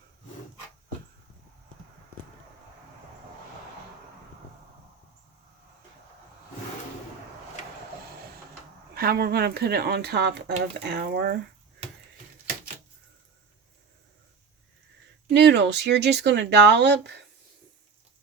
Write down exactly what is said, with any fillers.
How we're going to put it on top of our noodles. You're just going to dollop